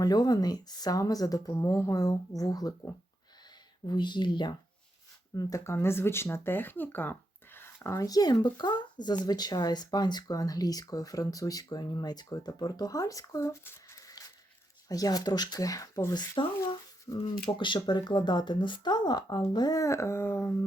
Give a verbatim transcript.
Мальований саме за допомогою вуглику, вугілля. Така незвична техніка. Є ем бе ка, зазвичай іспанською, англійською, французькою, німецькою та португальською. Я трошки полистала, поки що перекладати не стала, але